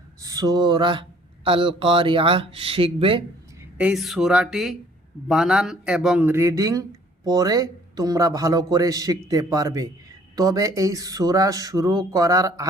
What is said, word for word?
সূরা আল কারিআহ শিখবে। এই সূরাটি বানান এবং রিডিং পরে তোমরা ভালো করে শিখতে পারবে। তবে এই সূরা শুরু করার